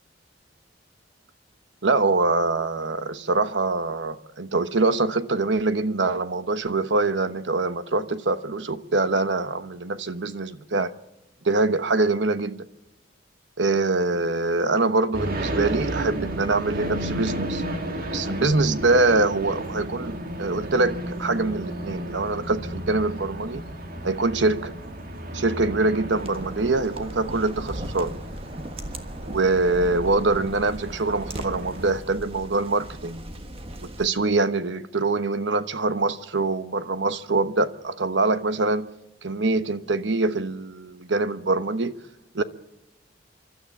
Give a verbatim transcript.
لا هو الصراحة انت قلت لي اصلا خطة جميلة جدا على موضوع شوبيفاي ده، ان انت لما تروح تدفع فلوس وبتاع، لا انا اعمل لنفسي البيزنس بتاعي. دي حاجة حاجة جميلة جدا. إيه، انا برضو بالنسبة لي احب ان انا اعمل لنفسي بيزنس. بس البيزنس ده هو هو هيكون آه، قلت لك حاجة من الاتنين. لو انا دخلت في الجانب البرمجي هيكون شركة شركة كبيرة جدا برمجية، هيكون فيها كل التخصصات، و- واقدر ان انا امسك شغل محترم وابدا اهتم بموضوع الماركتينج والتسويق يعني الالكتروني، وان انا اتشهر مصر وبره مصر، وابدا اطلع لك مثلا كميه انتاجيه في الجانب البرمجي. لا